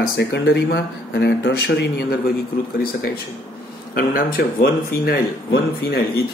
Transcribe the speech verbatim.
સેકન્ડરીમાં અને ટર્શરીની અંદર વર્ગીકૃત કરી શકાય છે. આનું નામ છે વન ફિનાઇલ વન ફિનાઇલ